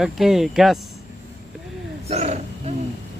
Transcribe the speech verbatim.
Oke, gas. Hmm.